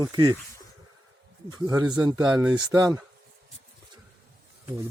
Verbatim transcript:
Такий горизонтальний стан.